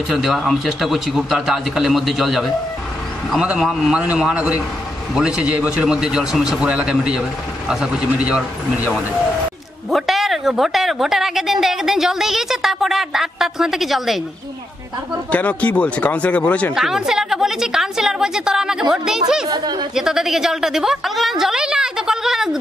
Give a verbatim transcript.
দেওয়া আমি চেষ্টা করছি খুব তাড়াতাড়ি আজকালের মধ্যে জল যাবে। আমাদের মাননীয় মহানগরিক বলেছে যে এই বছরের মধ্যে জল সমস্যা পুরো এলাকায় মিটে যাবে, আশা করছি মিটে যাওয়ার মিটে যাবে আমাদের। ভোটের ভোটের ভোটের আগের দিন একদিন জল দিয়ে গিয়েছে, তারপরে আটটা থেকে জল দেয়নি। কেন কি বলছে? কাউন্সিলরকে বলেছেন? কাউন্সিলরকে বলেছি, কাউন্সিলর বলছে তোরা আমাকে ভোট দিয়েছিস যে তোদের দিকে জলটা দিব, কলগুলো জলেই নাই তো কলগুলো